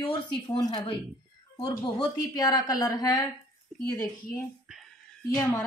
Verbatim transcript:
Pure chiffon है भाई और बहुत ही प्यारा कलर है। ये देखिए ये हमारा